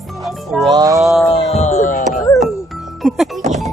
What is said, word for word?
Wow!